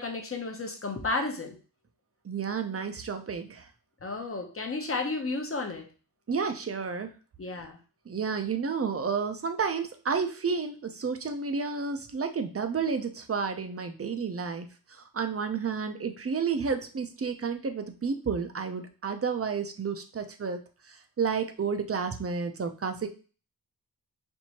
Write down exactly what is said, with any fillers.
Connection versus comparison. Yeah, nice topic. Oh, can you share your views on it? Yeah, sure. Yeah. Yeah, you know, uh, sometimes I feel social media is like a double edged sword in my daily life. On one hand, it really helps me stay connected with the people I would otherwise lose touch with, like old classmates or classic